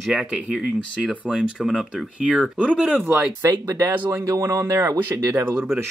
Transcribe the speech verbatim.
jacket here. You can see the flames coming up through here. A little bit of like fake bedazzling going on there. I wish it did have a little bit of